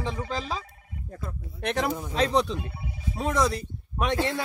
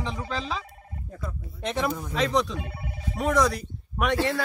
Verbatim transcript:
వందల రూపాయల ఎకరం అయిపోతుంది. మూడోది మనకి